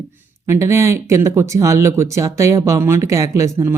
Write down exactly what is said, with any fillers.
వెంటనే కిందకు వచ్చి హాల్లోకి వచ్చి అత్తయ్య బామ్మ అంటే కేకలేస్తుంది అనమాట.